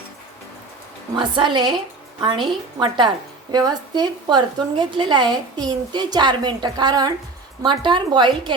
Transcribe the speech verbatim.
मसाले आणि मटार व्यवस्थित परतून घेतलेले आहे तीन ते चार मिनटं, कारण मटार बॉईल केले